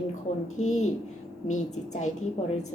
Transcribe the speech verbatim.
เป็นคนที่มีจิตใจที่บริสุทธิ์